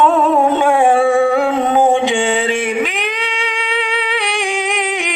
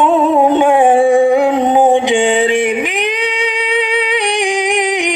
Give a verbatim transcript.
Oh